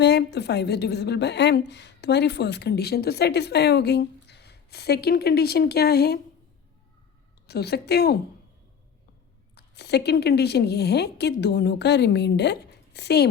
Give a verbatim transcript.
है तो five is divisible by M, तुम्हारी फर्स्ट कंडीशन तो सेटिस्फाई हो गई। सेकंड कंडीशन क्या है, सोच सकते हो? सेकंड कंडीशन ये है कि दोनों का रिमाइंडर सेम